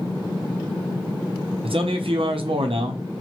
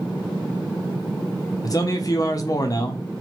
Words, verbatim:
It's only a few hours more now.